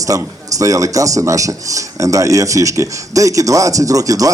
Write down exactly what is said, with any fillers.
Там стояли каси наші, да, і афішки. Деякі двадцять років, двадцять